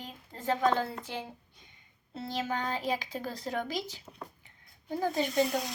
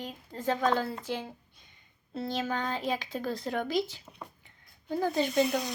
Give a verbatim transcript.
zawalony dzień, nie ma jak tego zrobić. No też będą